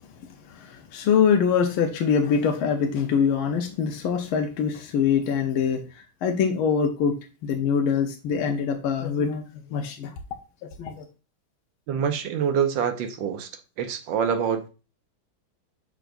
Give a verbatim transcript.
So it was actually a bit of everything, to be honest. The sauce felt too sweet and uh, I think overcooked. The noodles they ended up a bit mushy. The mushy noodles are the worst. It's all about